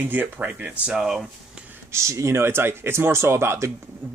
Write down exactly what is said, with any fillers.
get pregnant. So, she, you know, it's like it's more so about the